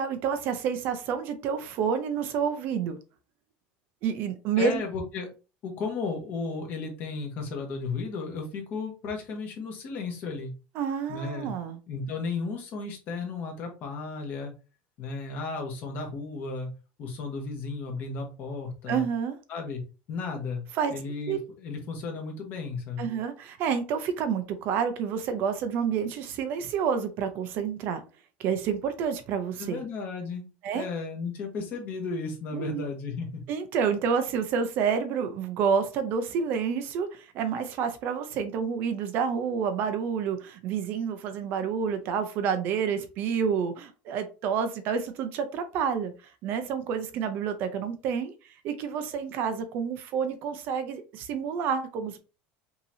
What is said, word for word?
Então, assim, a sensação de ter o fone no seu ouvido. E e mesmo É, porque o como o ele tem cancelador de ruído, eu fico praticamente no silêncio ali, né. Ah, Então nenhum som externo atrapalha, né. Ah, o som da rua, o som do vizinho abrindo a porta, aham. sabe, nada. Faz Ele sentido. ele funciona muito bem, sabe. Aham. É, então fica muito claro que você gosta de um ambiente silencioso para concentrar, que isso é importante para É você, verdade. né? É, não tinha percebido isso, na verdade. Então então, assim, o seu cérebro gosta do silêncio, é mais fácil para você. Então, ruídos da rua, barulho, vizinho fazendo barulho, tal, furadeira, espirro, eh, tosse e tal, isso tudo te atrapalha, né. São coisas que na biblioteca não tem e que você em casa com o fone consegue simular como